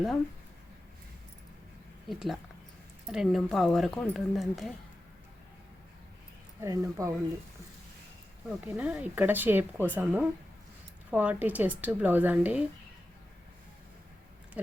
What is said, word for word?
ఇట్లా రెండు పావు వరకు ఉంటుంది అంతే, రెండు పావు ఉంది. ఓకేనా. ఇక్కడ షేప్ కోసము ఫార్టీ చెస్ట్ బ్లౌజ్ అండి.